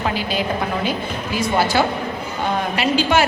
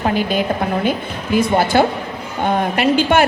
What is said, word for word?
பண்ணி டேட்டை பண்ணோன்னே ப்ளீஸ் வாட்ச் அவுட். கண்டிப்பாக